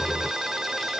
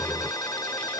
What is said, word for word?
(no speech)